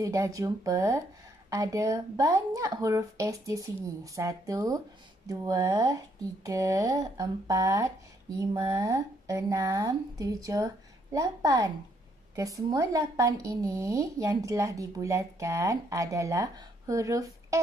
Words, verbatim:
Dah jumpa ada banyak huruf S di sini. Satu, dua, tiga, empat, lima, enam, tujuh, lapan. Kesemua lapan ini yang telah dibulatkan adalah huruf S.